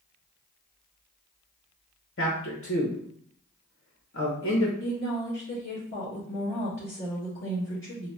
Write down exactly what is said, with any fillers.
Chapter two of Independence. He acknowledged that he had fought with Marat to settle the claim for tribute.